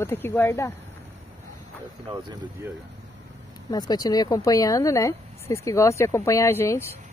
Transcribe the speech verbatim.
Vou ter que guardar. É finalzinho do dia já. Mas continue acompanhando, né? Vocês que gostam de acompanhar a gente.